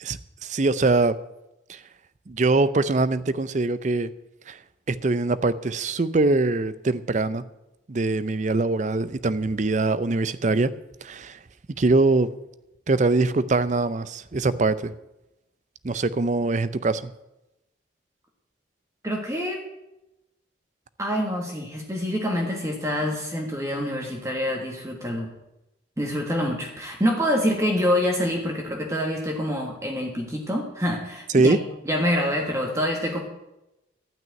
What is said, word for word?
Es- Sí, o sea, yo personalmente considero que estoy en una parte súper temprana de mi vida laboral y también vida universitaria y quiero tratar de disfrutar nada más esa parte. No sé cómo es en tu caso. Creo que, ay, no, sí, específicamente si estás en tu vida universitaria, disfrútalo, disfrútalo mucho. No puedo decir que yo ya salí porque creo que todavía estoy como en el piquito. Ya, Sí, ya me gradué, pero todavía estoy como